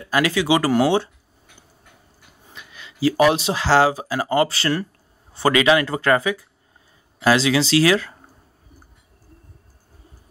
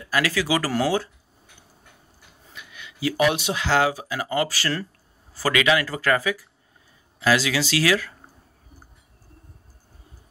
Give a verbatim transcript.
And if you go to more, you also have an option for data network traffic, as you can see here.